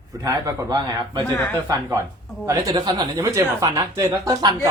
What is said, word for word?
สุดท้ายปรากฏว่าไงครับมาเจอดร.ฟันก่อนตอนนี้เจอดร.ฟันก่อนยังไม่เจอหมอฟันนะเจอดร.ฟันก่อน